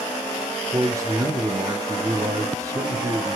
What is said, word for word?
towards the end of the march, we realized certain